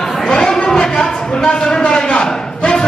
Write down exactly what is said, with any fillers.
Warum du verkaufst und das